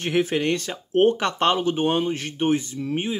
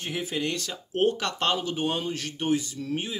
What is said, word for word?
de referência o catálogo do ano de dois mil e